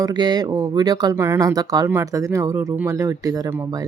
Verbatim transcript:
ಅವ್ರಿಗೆ video call ಮಾಡೋಣ ಅಂತ ಕಾಲ್ ಮಾಡ್ತಾ ಇದೀನಿ. ಅವರು ರೂಮಲ್ಲೇ ಇಟ್ಟಿದ್ದಾರೆ ಮೊಬೈಲ್.